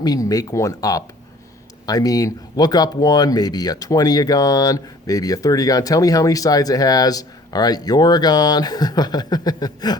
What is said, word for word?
I mean make one up. I mean, look up one, maybe a twenty-agon, maybe a thirty-agon. Tell me how many sides it has. All right, Uragon.